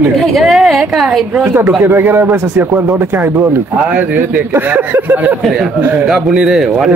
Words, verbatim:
Eh, ka hydraulic. Kita dokera kera besa cia kwa thondeke hydraulic. Ah, ndio dekera. Gabuni re, wale